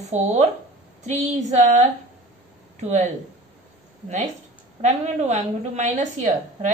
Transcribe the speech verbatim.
four, threes are twelve. Next, what I am going to do? I am going to minus here, right?